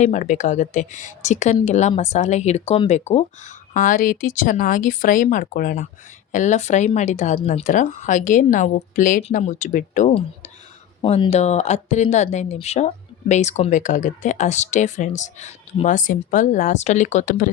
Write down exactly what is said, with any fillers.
Fry ಮಾಡಬೇಕಾಗತ್ತೆ. ಚಿಕನ್ಗೆಲ್ಲ ಮಸಾಲೆ ಹಿಡ್ಕೊಬೇಕು, ಆ ರೀತಿ ಚೆನ್ನಾಗಿ ಫ್ರೈ ಮಾಡ್ಕೊಳ್ಳೋಣ. ಎಲ್ಲ ಫ್ರೈ ಮಾಡಿದಾದ ನಂತರ ಹಾಗೆ ನಾವು ಪ್ಲೇಟ್ನ ಮುಚ್ಚಿಬಿಟ್ಟು ಒಂದು ಹತ್ತರಿಂದ ಹದಿನೈದು ನಿಮಿಷ ಬೇಯಿಸ್ಕೊಬೇಕಾಗತ್ತೆ. ಅಷ್ಟೇ ಫ್ರೆಂಡ್ಸ್, ತುಂಬ ಸಿಂಪಲ್. ಲಾಸ್ಟಲ್ಲಿ ಕೊತ್ತಂಬರಿ